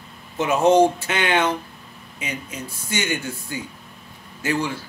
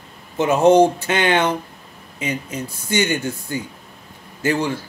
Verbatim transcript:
for the whole town and, and city to see. They would have